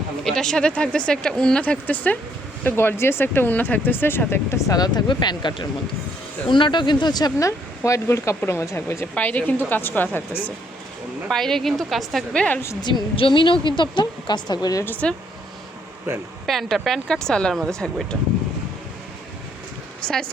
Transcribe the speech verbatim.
এটার সাথে থাকতেছে একটা উন্না থাকতেছে, একটা গর্জিয়াস একটা উন্না থাকতেছে, সাথে একটা সালোয়ার থাকবে প্যান্ট কাটের মধ্যে। উন্নাটাও কিন্তু হচ্ছে আপনার হোয়াইট গোল্ড কাপড়ের মধ্যে থাকবে, যে পাইরে কিন্তু কাজ করা থাকতেছে, পাইরে কিন্তু কাজ থাকবে, আর জমিনেও কিন্তু আপনার কাজ থাকবে। যেটা হচ্ছে প্যান্টটা প্যান্ট কাট সালোয়ারের মধ্যে থাকবে। এটা সাইজ